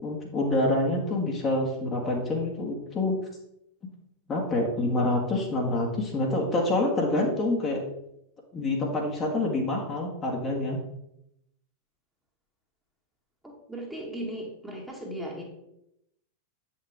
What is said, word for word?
U udaranya tuh bisa seberapa jam itu itu berapa ya, lima ratus enam ratus nggak tahu. Ta soalnya tergantung kayak di tempat wisata lebih mahal harganya. Oh, berarti gini, mereka sediain